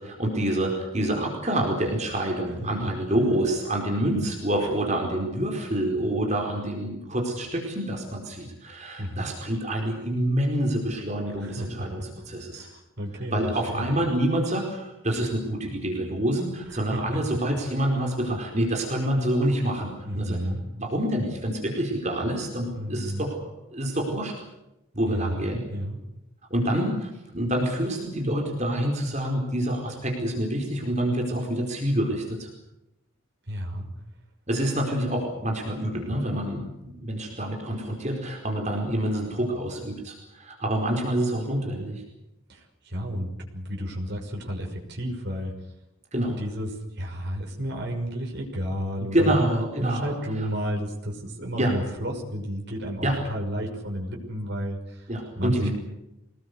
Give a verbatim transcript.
Und diese diese Abgabe der Entscheidung an ein Los, an den Münzwurf oder an den Würfel oder an dem kurzen Stöckchen, das man zieht, Mhm. das bringt eine immense Beschleunigung des Entscheidungsprozesses. Okay, Weil auf verstehe. einmal niemand sagt: „Das ist 'ne gute Idee, wir losen“, sondern alle, sobald's jemandem was betra „Ne, das könnte man so nicht machen.“ Und dann sage ich: Mhm. „Warum denn nicht? Wenn's wirklich egal ist, dann ist es Mhm. doch ist es doch wurscht, wo wir lang Ja, gehen.“ ja. Und dann und dann führst du die Leute dahin zu sagen: „Dieser Aspekt ist mir wichtig“, und dann wird's auch wieder zielgerichtet. Ja. Es ist natürlich auch manchmal übel, ne, wenn man Menschen damit konfrontiert, weil man dann immensen Druck ausübt. Aber manchmal ist es auch notwendig. Ja, und wie du schon sagst, total effektiv, weil Genau. dieses: „Ja, ist mir eigentlich egal“ oder Genau, „Entscheid genau, du ja. mal“, das das ist immer so 'ne Ja. Floskel, die geht einem auch Ja. total leicht von den Lippen, weil Ja, und man sich die